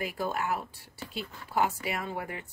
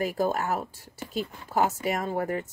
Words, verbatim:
they go out to keep costs down, whether it's